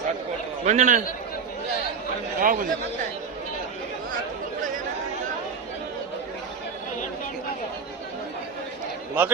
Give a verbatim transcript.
ಬಂದಣ್ಣ ಯಾವಾಗ ಬಂದ ಮಗ